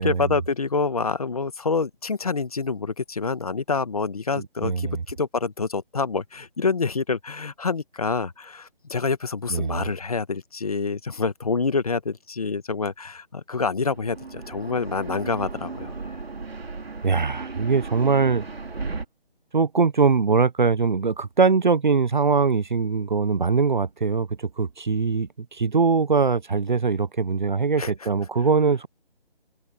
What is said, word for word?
좋게 네. 받아들이고 막 뭐 서로 칭찬인지는 모르겠지만 "아니다. 뭐 네가 음 더 기분 네. 기도발은 더 좋다." 뭐 이런 얘기를 하니까 제가 옆에서 무슨 네. 말을 해야 될지 정말 동의를 해야 될지 정말 아 그거 아니라고 해야 될지 정말 마 난감하더라고요. 네. 야 이게 정말 쪼끔 좀 뭐랄까요? 좀 그러니까 극단적인 상황이신 거는 맞는 것 같아요. 그쪽 그 기 기도가 잘 돼서 이렇게 문제가 해결됐다 뭐 그거는 소